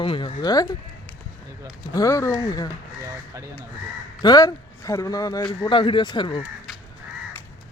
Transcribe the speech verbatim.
Sir ছাড়বো না, গোটা ভিডিও ছাড়বো।